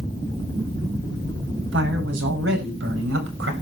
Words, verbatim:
Fire was already burning up. Crack.